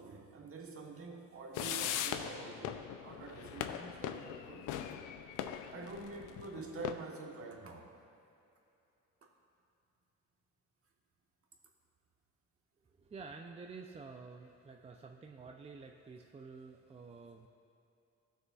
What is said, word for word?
and there is something already on a decision. I don't need to distract myself right now. Yeah, and there is uh, like uh, something oddly like peaceful uh,